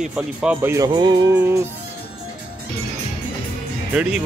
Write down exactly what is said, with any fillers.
Falipa Bayrahos. Ready?